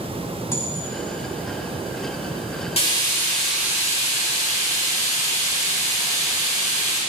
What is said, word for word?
(no speech)